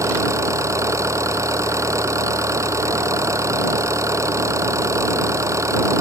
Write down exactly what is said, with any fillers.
(no speech)